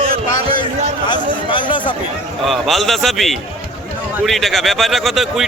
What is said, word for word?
বালদা চাপি কুড়ি টাকা, ব্যাপারটা কত? কুড়ি